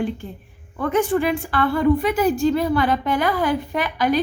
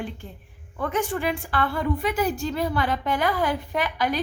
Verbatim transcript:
लिखें। Okay students, हरूफ तहजी में हमारा पहला हर्फ है अलिफ।